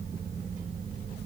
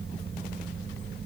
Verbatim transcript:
(no speech)